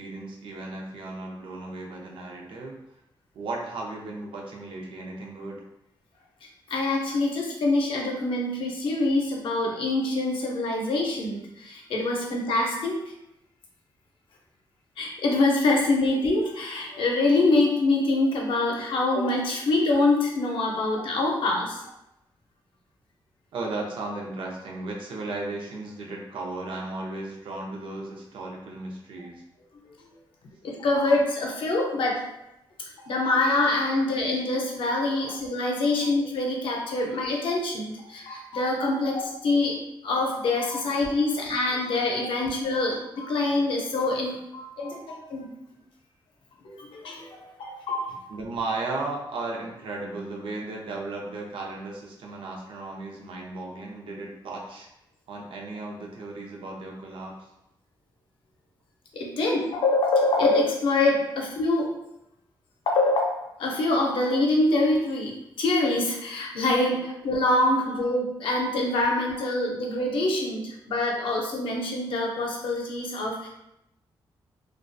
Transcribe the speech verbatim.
experience, even if you are not blown away by the narrative. What have you been watching lately? Anything good? I actually just finished a documentary series about ancient civilization. It was fantastic. It was fascinating. It really made me think about how much we don't know about our past. Oh, that sounds interesting. Which civilizations did it cover? I'm always drawn to those historical mysteries. It covers a few, but the Maya and the Indus Valley civilization really captured my attention. The complexity of their societies and their eventual decline is so in- interconnected. The Maya are incredible. The way they developed their calendar system and astronomy is mind boggling. Did it touch on any of the theories about their collapse? It did. It explored a few a few of the leading territory theories like the long road and environmental degradation, but also mentioned the possibilities of